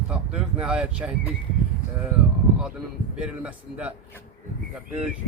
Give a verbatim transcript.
tapdıq. Nəhayət şəhidlik adının verilməsində böyük